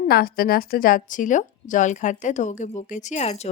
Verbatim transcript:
নাচতে নাচতে যাচ্ছিল জল ঘাটতে, তো ওকে বকেছি আর